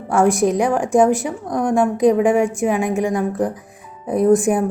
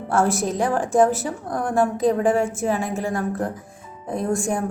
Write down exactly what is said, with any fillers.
ആവശ്യമില്ല. അത്യാവശ്യം നമുക്ക് എവിടെ വെച്ച് വേണമെങ്കിലും നമുക്ക് യൂസ് ചെയ്യാൻ